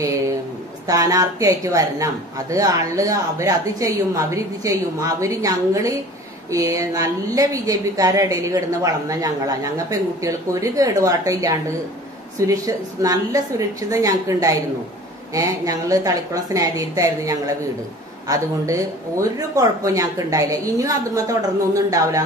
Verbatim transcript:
സ്ഥാനാർത്ഥിയായിട്ട് വരണം. അത് ആള് അവരത് ചെയ്യും, അവരിത് ചെയ്യും. അവര് ഞങ്ങള് നല്ല ബി ജെ പിക്കാരുടെ ഇടയിൽ കിടന്ന് വളർന്ന ഞങ്ങളാ. ഞങ്ങൾ പെൺകുട്ടികൾക്ക് ഒരു കേടുപാട്ടം ഇല്ലാണ്ട് സുരക്ഷ നല്ല സുരക്ഷിത ഞങ്ങൾക്ക് ഉണ്ടായിരുന്നു. ഏഹ് ഞങ്ങള് തളിക്കുളം സ്നേഹതീരത്തായിരുന്നു ഞങ്ങളെ വീട്. അതുകൊണ്ട് ഒരു കുഴപ്പവും ഞങ്ങൾക്ക് ഉണ്ടായില്ല. ഇനിയും അതുമ്മ തുടർന്നൊന്നും ഉണ്ടാവില്ല.